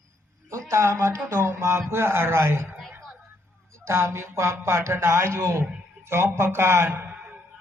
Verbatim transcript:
หลวงตามาทุดงมาเพื่ออะไรหลวงตามีความปรารถนาอยู่สองประการ